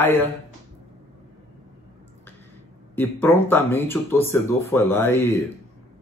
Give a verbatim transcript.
e prontamente o torcedor foi lá e